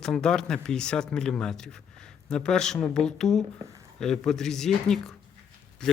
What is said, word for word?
Стандартна п'ятдесят міліметрів. На першому болту подрозетник